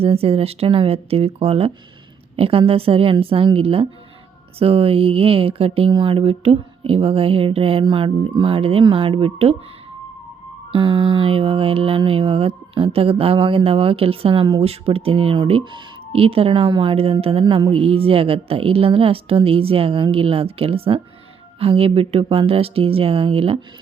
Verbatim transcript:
ಇದ್ರೆ ಅಷ್ಟೇ ನಾವು ಎತ್ತೀವಿ ಕಾಲ್, ಯಾಕಂದ್ರೆ ಸರಿ ಅನ್ಸಂಗಿಲ್ಲ. ಸೊ ಹೀಗೆ ಕಟ್ಟಿಂಗ್ ಮಾಡಿಬಿಟ್ಟು ಇವಾಗ ಹೇರ್ ಡ್ರೈಯರ್ ಮಾಡಿ ಮಾಡಿದೆ ಮಾಡಿಬಿಟ್ಟು ಇವಾಗ ಎಲ್ಲನೂ ಇವಾಗ ತೆಗೆದು ಆವಾಗಿಂದ ಆವಾಗ ಕೆಲಸ ನಾನು ಮುಗಿಸ್ಬಿಡ್ತೀನಿ. ನೋಡಿ ಈ ಥರ ನಾವು ಮಾಡಿದಂತಂದ್ರೆ ನಮಗೆ ಈಸಿ ಆಗುತ್ತೆ, ಇಲ್ಲಾಂದರೆ ಅಷ್ಟೊಂದು ಈಸಿ ಆಗಂಗಿಲ್ಲ ಅದು ಕೆಲಸ. ಹಾಗೆ ಬಿಟ್ಟುಪ್ಪ ಅಂದರೆ ಅಷ್ಟು ಈಸಿ ಆಗಂಗಿಲ್ಲ.